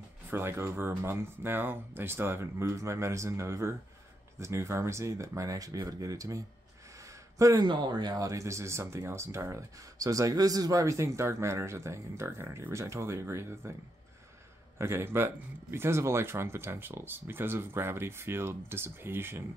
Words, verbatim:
for like over a month now. They still haven't moved my medicine over to this new pharmacy that might actually be able to get it to me. But in all reality, this is something else entirely. So it's like, this is why we think dark matter is a thing and dark energy, which I totally agree is a thing. Okay, but because of electron potentials, because of gravity field dissipation,